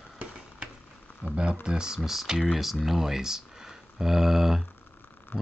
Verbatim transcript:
about this mysterious noise. Uh,